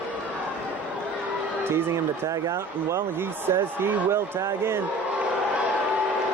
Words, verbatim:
Teasing him to tag out, and well, he says he will tag in.